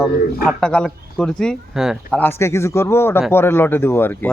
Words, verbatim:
আটটা কালেক্ট করেছি, হ্যাঁ, আর আজকে কিছু করবো, ওটা পরের লটে দেবো আর কি।